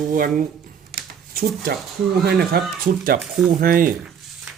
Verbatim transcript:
ส่วนชุดจับคู่ให้นะครับชุดจับคู่ให้